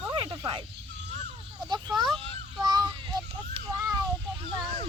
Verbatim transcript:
Four, এটা five. এটা four, এটা ফাইভ, এটা ফাইভ।